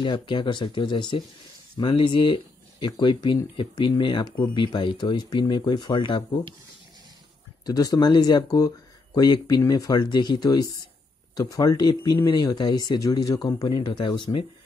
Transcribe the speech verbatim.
आप क्या कर सकते हो, जैसे मान लीजिए एक कोई पिन एक पिन में आपको बीप आई, तो इस पिन में कोई फॉल्ट आपको, तो दोस्तों मान लीजिए आपको कोई एक पिन में फॉल्ट देखी, तो इस तो फॉल्ट ये पिन में नहीं होता है, इससे जुड़ी जो कंपोनेंट होता है उसमें